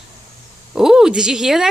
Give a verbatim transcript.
Ooh, did you hear that?